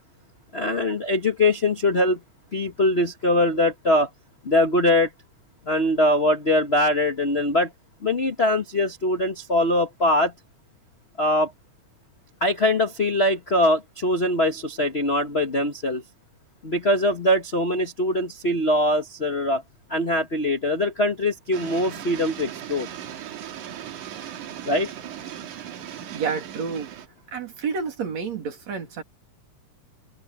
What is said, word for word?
And education should help people discover that uh, they are good at and uh, what they are bad at, and then but many times your students follow a path uh, I kind of feel like uh, chosen by society, not by themselves. Because of that, so many students feel lost or uh, unhappy later. Other countries give more freedom to explore, right? Yeah, true. And freedom is the main difference.